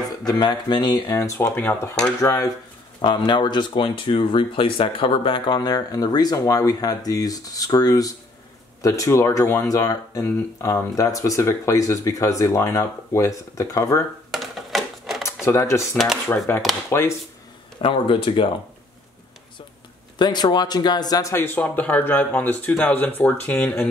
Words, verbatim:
the Mac Mini and swapping out the hard drive. Um, now we're just going to replace that cover back on there. And the reason why we had these screws, the two larger ones are in um, that specific place, is because they line up with the cover. So that just snaps right back into place and we're good to go. So, thanks for watching, guys. That's how you swap the hard drive on this two thousand fourteen and